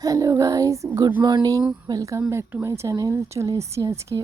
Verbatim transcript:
Hello guys, good morning, welcome back to my channel. চলে এসেছি আজকে